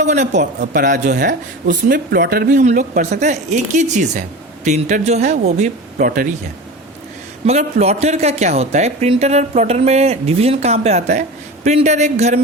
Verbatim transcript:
लोगों ने पढ़ा जो है उसमें प्लॉटर भी हम लोग पढ़ सकते हैं, एक ही चीज़ है, प्रिंटर जो है वो भी प्लॉटर ही है। मगर प्लॉटर का क्या होता है, प्रिंटर और प्लॉटर में डिवीजन कहाँ पे आता है? प्रिंटर एक घर में